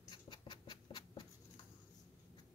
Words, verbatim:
(no speech)